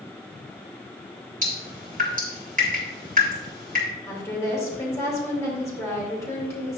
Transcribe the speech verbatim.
After this, Prince Aswan and his bride returned to his